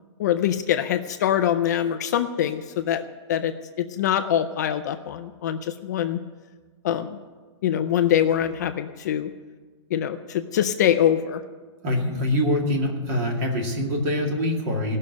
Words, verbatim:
or at least get a head start on them or something so that that it's it's not all piled up on on just one, um, you know, one day where I'm having to, you know, to to stay over. Are you are you working, uh, every single day of the week, or are you